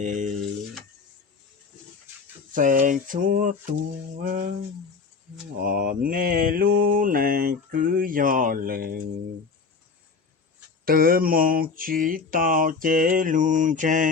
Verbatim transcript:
แสงชั่วตัวอมเนลูnày cứ dò lên tớ một chỉ tao chế luôn che